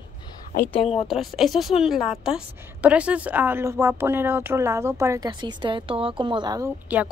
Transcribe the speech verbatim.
Ahí tengo otras. Estos son latas, pero estos uh, los voy a poner a otro lado para que así esté todo acomodado ya